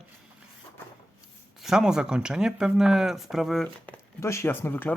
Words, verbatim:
samo zakończenie pewne sprawy dość jasno wyklaruje.